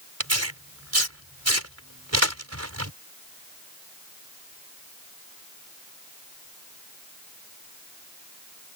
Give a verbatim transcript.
(no speech)